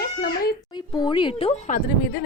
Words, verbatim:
നമ്മൾ ഈ പൂഴി ഇട്ടു അതിന് മീതെ